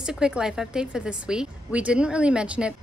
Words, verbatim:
Just a quick life update for this week. We didn't really mention it,